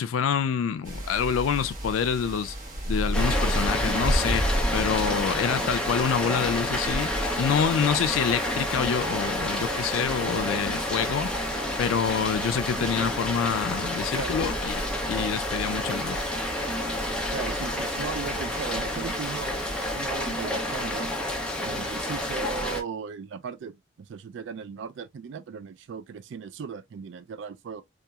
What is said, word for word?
si fueran algo luego en los poderes de los de algunos personajes, no sé, pero era tal cual una bola de luz así, no, no sé si eléctrica o yo, o yo qué sé, o de fuego, pero yo sé que tenía forma de círculo y, y despedía mucha luz. En la parte, o sea, yo estoy acá en el norte de Argentina, pero en el, yo crecí en el sur de Argentina, en Tierra del Fuego.